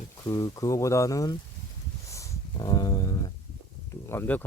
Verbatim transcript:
그 그거보다는 어, 완벽한